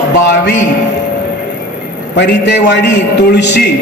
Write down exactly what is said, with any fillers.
बावी परितेवाडी तुळशी